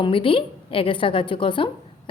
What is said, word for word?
తొమ్మిది ఎక్స్ట్రా ఖర్చు కోసం